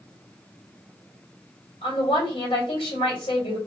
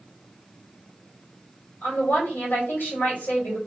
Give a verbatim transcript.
On the one hand, I think she might save you the